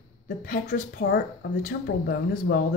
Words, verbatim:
the petrous part of the temporal bone as well.